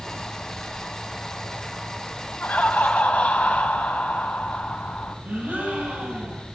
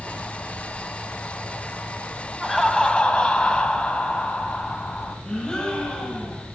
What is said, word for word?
(no speech)